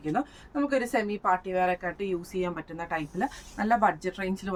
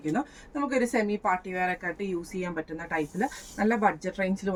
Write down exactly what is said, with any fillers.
നമുക്കൊരു semi party wear ഒക്കെ ആയിട്ട് യൂസ് ചെയ്യാൻ പറ്റുന്ന ടൈപ്പിൽ നല്ല ബഡ്ജറ്റ് റേഞ്ചിൽ